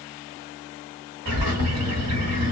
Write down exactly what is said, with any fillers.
(no speech)